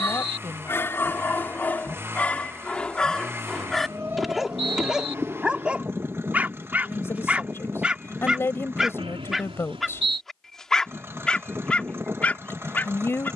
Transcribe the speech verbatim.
of his subjects, and led him prisoner to their boats. And you